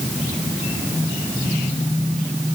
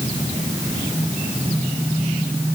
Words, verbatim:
(no speech)